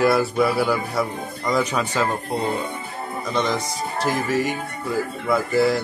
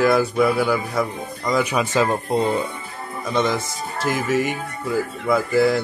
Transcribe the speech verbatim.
Yes, where I'm gonna have, I'm gonna try and save up for another T V, put it right there.